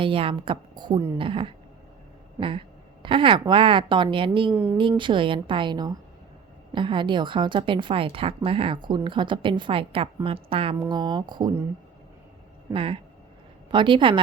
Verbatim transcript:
พยายามกับคุณนะคะนะถ้าหากว่าตอนนี้นิ่งนิ่งเฉยกันไปเนาะนะคะเดี๋ยวเขาจะเป็นฝ่ายทักมาหาคุณเขาจะเป็นฝ่ายกลับมาตามง้อคุณนะเพราะที่ผ่านมา